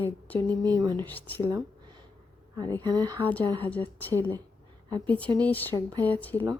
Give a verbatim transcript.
একজনই মেয়ে মানুষ ছিলাম, আর এখানে হাজার হাজার ছেলে, আর পিছনে ইশরাক ভাইয়া ছিল।